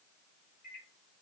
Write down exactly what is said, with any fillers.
(no speech)